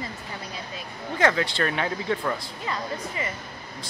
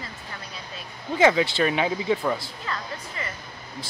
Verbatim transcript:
Coming, I think. We got vegetarian night. It'd be good for us. Yeah, that's true.